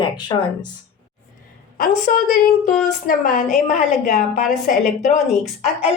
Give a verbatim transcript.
connections. Ang soldering tools naman ay mahalaga para sa electronics at